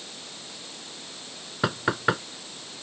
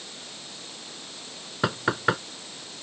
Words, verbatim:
(no speech)